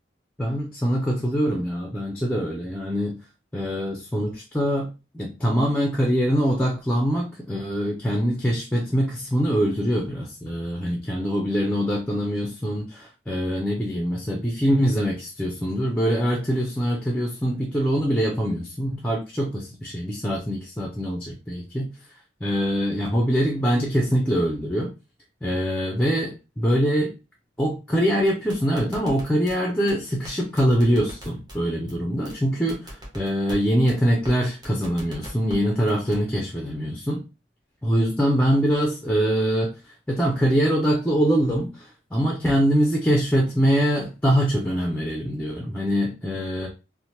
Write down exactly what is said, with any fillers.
Ben sana katılıyorum ya. Bence de öyle. Yani e, sonuçta ya, tamamen kariyerine odaklanmak e, kendini keşfetme kısmını öldürüyor biraz. E, hani kendi hobilerine odaklanamıyorsun. E, ne bileyim mesela bir film izlemek istiyorsundur. Böyle erteliyorsun, erteliyorsun. Bir türlü onu bile yapamıyorsun. Halbuki çok basit bir şey. Bir saatini, iki saatini alacak belki. E, yani hobileri bence kesinlikle öldürüyor. E, ve böyle o kariyer yapıyorsun evet ama o kariyerde sıkışıp kalabiliyorsun böyle bir durumda. Çünkü e, yeni yetenekler kazanamıyorsun, yeni taraflarını keşfedemiyorsun. O yüzden ben biraz e, e, tamam kariyer odaklı olalım ama kendimizi keşfetmeye daha çok önem verelim diyorum. Hani e,